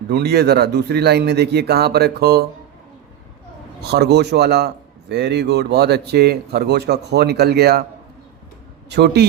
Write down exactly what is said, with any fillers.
ढूंढिए ज़रा, दूसरी लाइन में देखिए कहाँ पर है ख, खरगोश वाला। वेरी गुड, बहुत अच्छे, खरगोश का ख निकल गया। छोटी